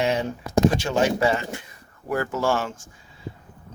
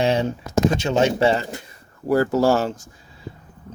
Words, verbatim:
and put your light back where it belongs.